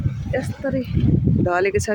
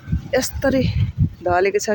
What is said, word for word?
यसरी ढलेको छ